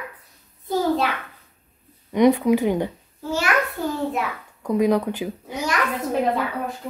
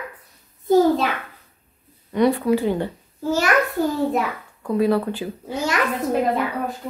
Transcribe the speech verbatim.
Cinza. Hum, ficou muito linda. Minha cinza. Combinou contigo. Minha cinza.